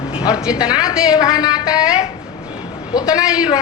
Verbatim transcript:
और जितना देह भान आता है उतना ही